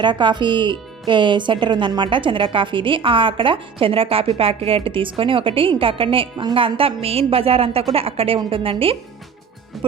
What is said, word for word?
చంద్ర coffee centre ఉందన్నమాట, చంద్ర కాఫీది. అక్కడ చంద్ర coffee packet తీసుకొని ఒకటి, ఇంకా అక్కడనే ఇంకా అంతా మెయిన్ బజార్ అంతా కూడా అక్కడే ఉంటుందండి.